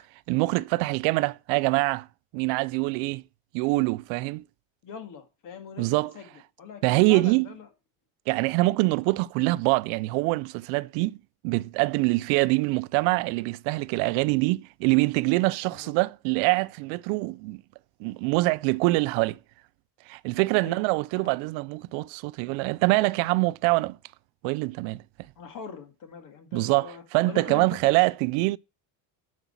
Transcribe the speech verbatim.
المخرج فتح الكاميرا، ها يا جماعه مين عايز يقول ايه يقولوا، فاهم؟ يلا فاهم، ونبدا بالظبط. نسجل ولا كده فهي فعلا. دي، لا لا. يعني احنا ممكن نربطها كلها ببعض. يعني هو المسلسلات دي بتقدم للفئة دي من المجتمع اللي بيستهلك الأغاني دي، اللي بينتج لنا الشخص ده اللي قاعد في المترو مزعج لكل اللي حواليه. الفكرة ان انا لو قلت له بعد اذنك ممكن توطي الصوت، يقول لك انت مالك يا عم وبتاع، وانا وايه اللي انت مالك، فاهم؟ انا حر، انت مالك انت؟ بالظبط. فانت كمان خلقت جيل